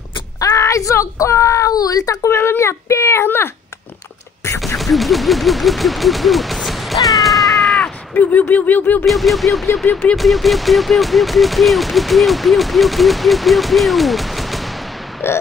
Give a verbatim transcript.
Ai, socorro! Ele tá comendo a minha perna! Ah!